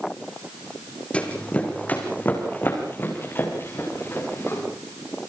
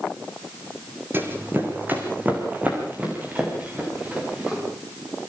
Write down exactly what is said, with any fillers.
(no speech)